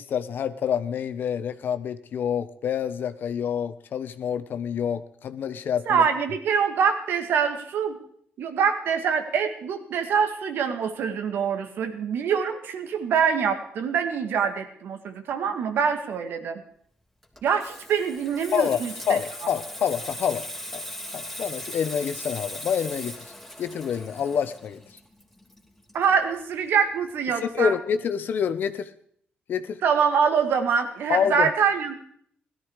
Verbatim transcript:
İstersen her taraf meyve, rekabet yok, beyaz yaka yok, çalışma ortamı yok, kadınlar iş hayatında... Sadece bir kere o gak desen su, gak desen et, guk desen su canım o sözün doğrusu. Biliyorum çünkü ben yaptım, ben icat ettim o sözü, tamam mı? Ben söyledim. Ya hiç beni dinlemiyorsun hava, işte. Hava, hava, hava, hava. Bana şu elime getirsene hava. Bana elime getir. Getir bu elime, Allah aşkına getir. Ha, ısıracak mısın yoksa? Isırıyorum, getir, ısırıyorum, getir. Getir. Tamam al o zaman. Aldım. Zaten